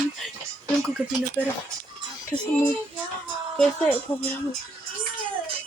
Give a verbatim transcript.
Nunca que opino, pero que se me... que se...